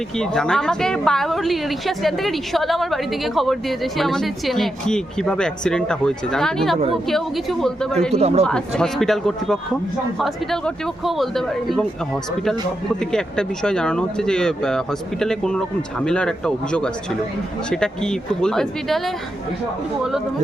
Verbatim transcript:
আমাকে রিক্সা স্ট্যান্ড থেকে রিক্সাওয়ালা আমার বাড়ি থেকে খবর দিয়েছে, সে আমাদের চেনে। কি কিভাবে অ্যাক্সিডেন্টটা হয়েছে জানি না, কেউ কিছু বলতে পারেনি। হসপিটাল কর্তৃপক্ষ হসপিটাল কর্তৃপক্ষও বলতে পারেনি। এবং হসপিটাল পক্ষ থেকে একটা বিষয় জানানো হচ্ছে যে হসপিটালে কোনো রকম ঝামেলার একটা অভিযোগ আসছিল, সেটা কি একটু বলবেন? হসপিটালে বলো তুমি।